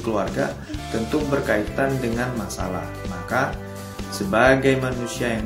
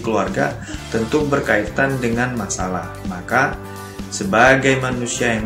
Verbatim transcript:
keluarga tentu berkaitan dengan masalah. Maka sebagai manusia yang